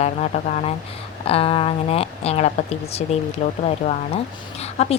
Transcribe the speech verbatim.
കേട്ടോ കാണാൻ. അങ്ങനെ ഞങ്ങളപ്പോൾ തിരിച്ച് വീട്ടിലോട്ട് വരുവാണ്. അപ്പോൾ